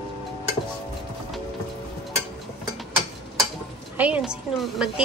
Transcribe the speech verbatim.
Ayun, sino magti